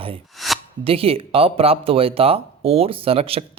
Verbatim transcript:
है। देखिए, अप्राप्त वयता और संरक्षक